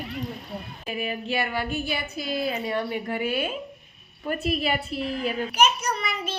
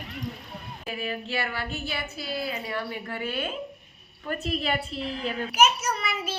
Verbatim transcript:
અત્યારે અગિયાર વાગી ગયા છે અને અમે ઘરે પહોંચી ગયા છીએ. અમે કેટલું મંદિર